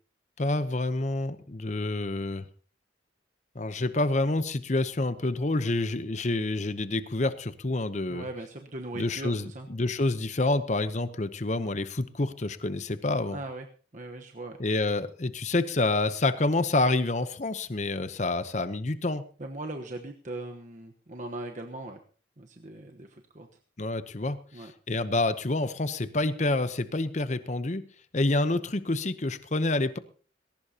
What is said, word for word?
Pas vraiment de alors j'ai pas vraiment de situation un peu drôle, j'ai j'ai j'ai j'ai des découvertes surtout, hein, de Ouais, bien sûr, de de nourriture, tout choses ça. de choses différentes. Par exemple, tu vois, moi, les food courtes, je connaissais pas avant Ah ouais, ouais, ouais, je vois, ouais. et heu et tu sais que ça ça commence à arriver en France, mais heu, ça ça a mis du temps. Bah, moi, là où j'habite, hem, on en a également, ouais, aussi des des food courts. Ouais, tu vois? Ouais. Et ah, bah, tu vois, en France, c'est pas hyper c'est pas hyper répandu et il y a un autre truc aussi que je prenais à l'époque